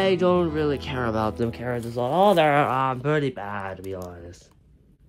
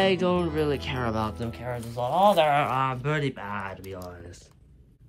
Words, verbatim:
I don't really care about them characters. Oh, they're uh, pretty bad, to be honest.